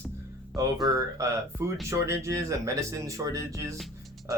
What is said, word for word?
over uh, food shortages and medicine shortages. Uh,